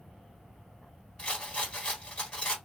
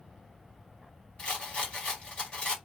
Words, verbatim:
(no speech)